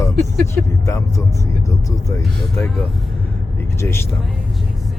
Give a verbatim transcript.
Czyli tamtąd i do tutaj, do tego i gdzieś tam.